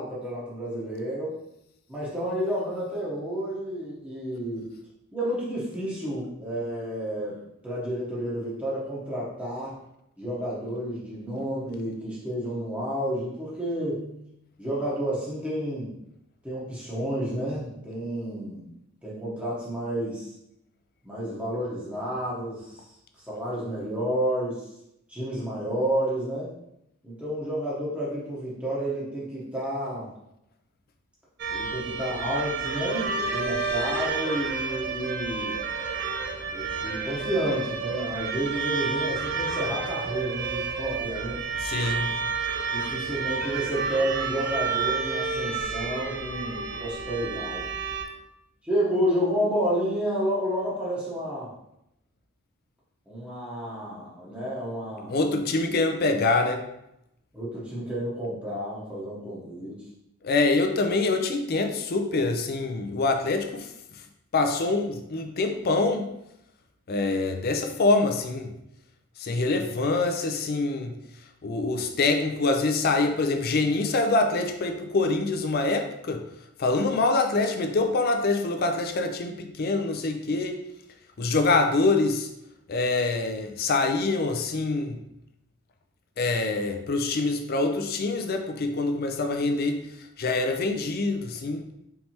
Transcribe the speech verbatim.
o Campeonato Brasileiro, mas estão aí jogando até hoje e, e é muito difícil é, para a diretoria do Vitória contratar jogadores de nome que estejam no auge, porque jogador assim tem, tem opções, né? Tem, tem contratos mais, mais valorizados, salários melhores, times maiores, né? Então o jogador para vir para o Vitória ele tem que estar ele tem que estar alto, né? No mercado e, e, e confiante. Então, às vezes ele vem assim para encerrar a carreira no Vitória, né? Sim. Dificilmente você pega um jogador em ascensão, em prosperidade. Chegou, jogou uma bolinha, logo logo aparece uma. Uma. Né, uma um outro time querendo pegar, né? Outro time querendo comprar, fazer um convite. É, eu também, eu te entendo super, assim, o Atlético passou um, um tempão é, dessa forma, assim, sem relevância, assim, os técnicos às vezes saíam, por exemplo, Geninho saiu do Atlético para ir pro Corinthians uma época, falando mal do Atlético, meteu o pau no Atlético, falou que o Atlético era time pequeno, não sei o quê. Os jogadores é, saíam assim é, para os times, para outros times, né? Porque quando começava a render já era vendido, assim.